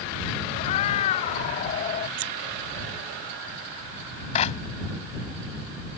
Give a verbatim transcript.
(no speech)